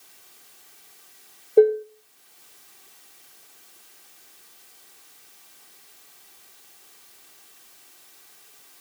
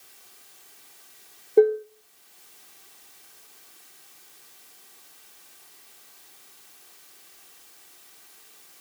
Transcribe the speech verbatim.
(no speech)